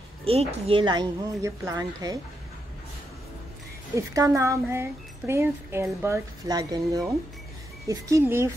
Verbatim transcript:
एक ये लाई हूँ, ये प्लांट है, इसका नाम है प्रिंस एल्बर्ट फ्लैगेनोन। इसकी लीफ